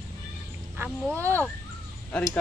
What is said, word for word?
Amu. Ari